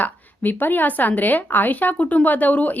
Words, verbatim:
ವಿಪರ್ಯಾಸ ಅಂದ್ರೆ ಆಯಿಷಾ ಕುಟುಂಬದವರು